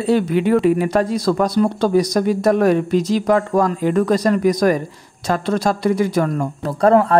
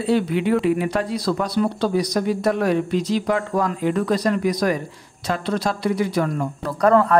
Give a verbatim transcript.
এই ভিডিওটি নেতাজি সুভাষ মুক্ত বিশ্ববিদ্যালয়ের পিজি পার্ট ওয়ান এডুকেশন বিষয়ের ছাত্রছাত্রীদের জন্য, কারণ